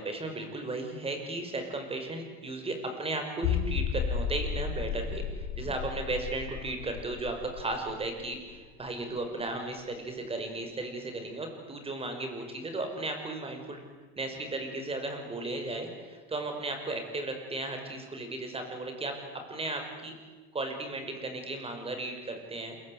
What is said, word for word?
Compassion बिल्कुल वही है कि सेल्फ कंपेशन यूजली अपने आप को ही ट्रीट करना होता है इन अ बेटर वे। जैसे आप अपने बेस्ट फ्रेंड को ट्रीट करते हो जो आपका खास होता है कि भाई ये तो अपना हम इस तरीके से करेंगे इस तरीके से करेंगे और तू जो मांगे वो चीज़ है, तो अपने आप को भी माइंडफुलनेस की तरीके से अगर हम बोले जाए तो हम अपने आप को एक्टिव रखते हैं हर चीज़ को लेके। जैसे आपने बोला कि आप अपने आप की क्वालिटी मेंटेन करने के लिए मांगा रीड करते हैं,